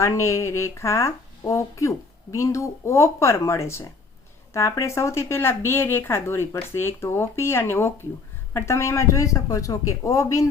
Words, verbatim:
અને રેખા ઓ ક્યુ બિંદુ ઓ પર મળે છે। તો આપણે સૌથી પહેલાં બે રેખા દોરવી પડશે, એક તો ઓપી અને ઓ ક્યુ। પણ તમે એમાં જોઈ શકો છો કે ઓ બિંદુ